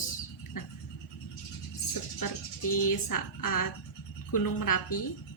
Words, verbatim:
Nah, seperti saat Gunung Merapi